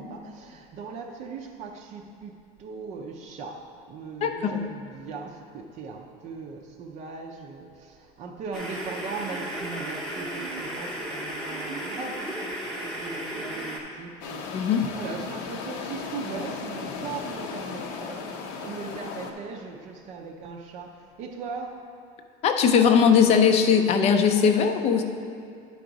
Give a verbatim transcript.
Dans l'absolu, je crois que je suis plutôt euh, chat. Euh, D'accord. J'aime bien ce côté un peu euh, sauvage, euh, un peu indépendant, même si mon Mercedes c'est pas forcément très domestique. Mhm. Voilà, je pense que c'est aussi sauvage. Sans me le permettait, je, je serais avec un chat. Et toi? Ah, tu fais vraiment des allergies, allergies sévères ou